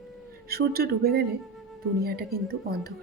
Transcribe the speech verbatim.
সূর্য ডুবে গেলে দুনিয়াটা কিন্তু অন্ধকার